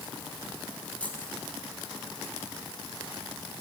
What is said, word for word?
(no speech)